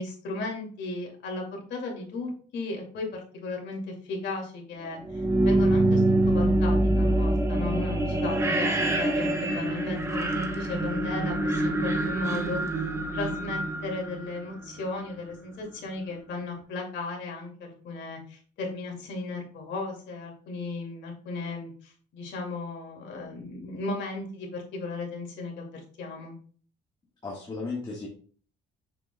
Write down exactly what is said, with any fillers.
Strumenti alla portata di tutti e poi particolarmente efficaci che vengono anche sottovalutati talvolta, no, uno non ci va a vedere magari anche banalmente una semplice candela, possa in qualche modo trasmettere delle emozioni o delle sensazioni che vanno a placare anche alcune terminazioni nervose, alcuni mhmm, alcune diciamo, ehm, momenti di particolare tensione che avvertiamo. Assolutamente sì.